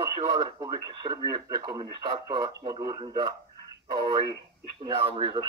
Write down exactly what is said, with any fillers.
Vlada Republike Srbije preko ministarstva smo dužni da ovaj, ispunjavamo izvršenje.